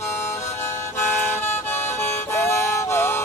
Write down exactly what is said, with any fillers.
(no speech)